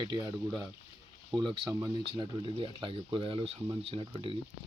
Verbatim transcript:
IT yard కూడా పూలకు సంబంధించినటువంటిది, అట్లాగే కూరగాయలకు సంబంధించినటువంటిది.